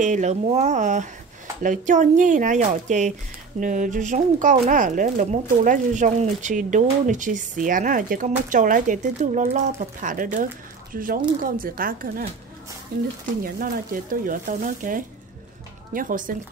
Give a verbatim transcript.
lỡ mua lỡ cho nhẹ na nhỏ chè nửa rong câu nữa lỡ lỡ mua tu lá rong nửa chỉ đu nửa chỉ xía nữa chỉ có mua trâu lá chè tôi tu lo lo phập phả đó đó rong con gì cá cơ nữa nhưng tuy nhiên nó là chè tôi vừa tao nói cái nhớ hồ sen